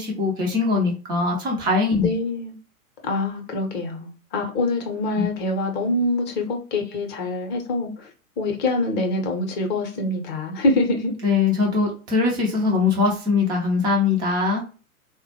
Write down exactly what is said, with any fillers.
시고 계신 거니까 참 다행이네요. 네. 아 그러게요. 아 오늘 음. 정말 대화 너무 즐겁게 잘해서 뭐 얘기하는 내내 너무 즐거웠습니다. 네. 저도 들을 수 있어서 너무 좋았습니다. 감사합니다.